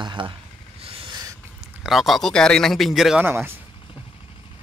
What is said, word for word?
Rokokku carry nang pinggir kono, Mas.